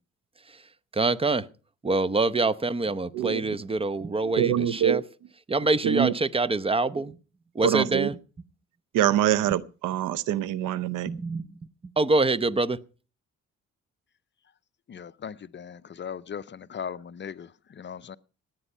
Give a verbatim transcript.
Con con. Well, love y'all family. I'm gonna play this good old Roe the Chef. Y'all make sure y'all check out his album. What's that, Dan? Jeremiah had a, uh, a statement he wanted to make. Oh, go ahead, good brother. Yeah, thank you, Dan, because I was just finna call him a nigga. You know what I'm saying?